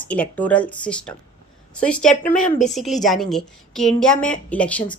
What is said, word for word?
Electoral system. सो इस chapter में हम बेसिकली जानेंगे कि इंडिया में इलेक्शंस